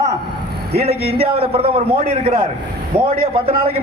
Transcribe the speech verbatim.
இன்னைக்கு இந்தியாவில் பிரதமர் மோடி இருக்கிறார். மோடியை பத்து நாளைக்கு